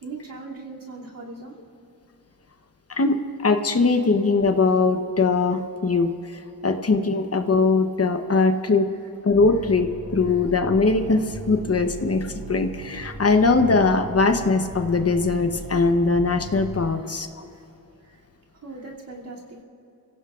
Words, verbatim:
Any travel dreams on the horizon? I'm actually thinking about uh, you, uh, thinking about uh, a trip, a road trip through the Americas Southwest next spring. I love the vastness of the deserts and the national parks. Oh, that's fantastic.